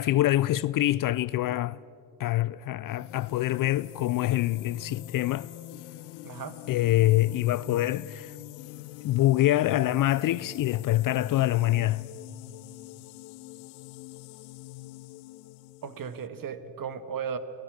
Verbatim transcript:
figura de un Jesucristo, alguien que va a, a, a poder ver cómo es el, el sistema. Ajá. Eh, y va a poder buguear a la Matrix y despertar a toda la humanidad. Ok, ok. Se, como,